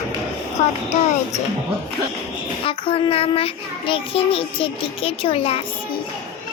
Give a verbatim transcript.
খরটা হয়েছে। এখন আমার দেখে নিচের দিকে চলে আসি।